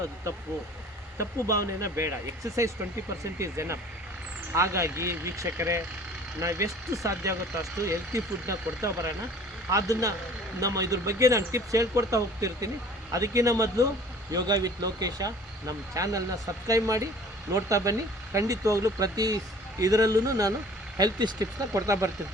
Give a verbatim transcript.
ಅದು ತಪ್ಪು ತಪ್ಪು ಭಾವನೆನ ಬೇಡ. Exercise twenty percent is enough. ಹಾಗಾಗಿ ವೀಕ್ಷಕರೇ, ನಾವೆಷ್ಟು ಸಾಧ್ಯ ಆಗುತ್ತೋ ಅಷ್ಟು ಹೆಲ್ತಿ ಫುಡ್ನ ಕೊಡ್ತಾ ಬರೋಣ. ಅದನ್ನು ನಮ್ಮ ಇದ್ರ ಬಗ್ಗೆ ನಾನು ಟಿಪ್ಸ್ ಹೇಳ್ಕೊಡ್ತಾ ಹೋಗ್ತಿರ್ತೀನಿ. ಅದಕ್ಕಿಂತ ಮೊದಲು ಯೋಗ ವಿತ್ ಲೋಕೇಶ ನಮ್ಮ ಚಾನಲ್ನ ಸಬ್ಸ್ಕ್ರೈಬ್ ಮಾಡಿ ನೋಡ್ತಾ ಬನ್ನಿ. ಖಂಡಿತವಾಗ್ಲೂ ಪ್ರತಿ ಇದರಲ್ಲೂ ನಾನು ಹೆಲ್ತ್ ಟಿಪ್ಸ್ನ ಕೊಡ್ತಾ ಬರ್ತೀನಿ.